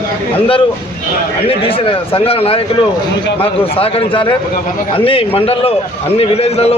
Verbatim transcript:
అందరూ అన్ని బీసీ సంఘాల నాయకులు మాకు సహకరించాలి. అన్ని మండల్లో అన్ని విలేజ్లలో